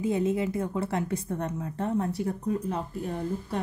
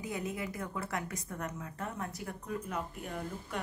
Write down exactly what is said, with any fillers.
ఇది ఎలిగెంట్గా కూడా కనిపిస్తుంది అనమాట. మంచిగా లుక్